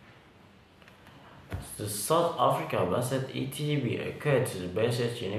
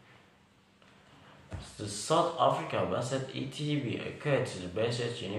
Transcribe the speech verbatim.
The South Africa Basset E T B occurred to the basic unit